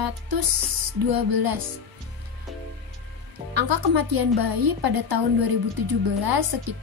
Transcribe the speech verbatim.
seratus dua belas. Angka kematian bayi pada tahun dua ribu tujuh belas sekitar